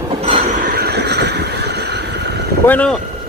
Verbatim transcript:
Bueno,